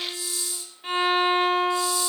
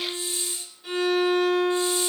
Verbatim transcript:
(no speech)